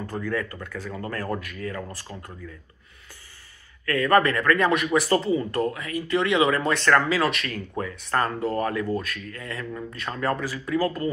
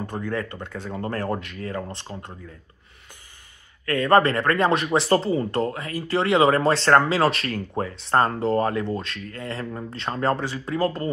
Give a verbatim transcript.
scontro diretto, perché secondo me oggi era uno scontro diretto. E va bene, prendiamoci questo punto. In teoria dovremmo essere a meno cinque, stando alle voci. E, diciamo, abbiamo preso il primo punto.